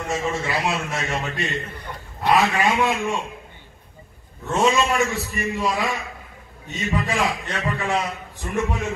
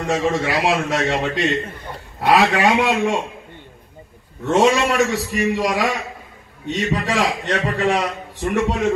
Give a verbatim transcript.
కూడా గ్రామాలు ఉన్నాయి కాబట్టి ఆ గ్రామాల్లో రోళ్ల మడుగు స్కీమ్ ద్వారా ఈ పక్కల ఏ పక్కల సుండుపల్లి